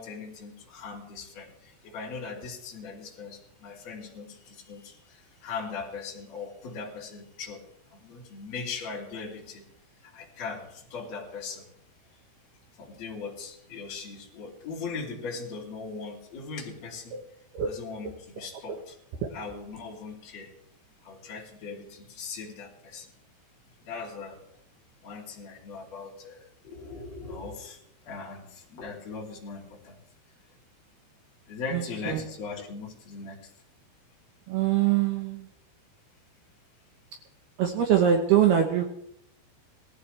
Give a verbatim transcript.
anything to harm this friend. If I know that this thing that this friend, my friend is going to do is going to harm that person or put that person in trouble, I'm going to make sure I do everything I can to stop that person from doing what he or she is. What, even if the person does not want, even if the person doesn't want me to be stopped, I will not even care. I'll try to do everything to save that person. That's uh, one thing I know about uh, love, and that love is more important. Is there anything you'd like to say, or I should move to the next? Um, as much as I don't agree